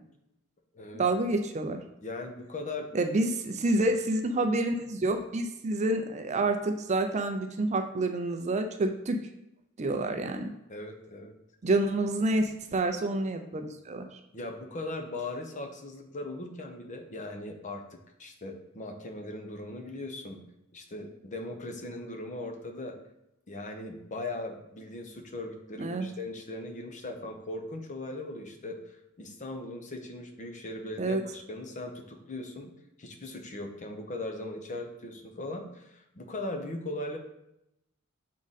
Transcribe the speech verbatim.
Ee, Dalga geçiyorlar. Yani bu kadar E, biz size sizin haberiniz yok. Biz sizin e, artık zaten bütün haklarınıza çöktük diyorlar yani. evet, evet. Canımız ne isterse onu yaparız diyorlar. Ya bu kadar bariz haksızlıklar olurken bir de yani artık işte mahkemelerin durumunu biliyorsun. İşte demokrasinin durumu ortada. Yani bayağı bildiğin suç örgütleri bu Evet, işlerin içlerine girmişler falan. Korkunç olaylar oluyor işte. İstanbul'un seçilmiş Büyükşehir Belediye evet. Başkanı'nı sen tutukluyorsun. Hiçbir suçu yokken bu kadar zaman içeride tutuyorsun falan. Bu kadar büyük olaylar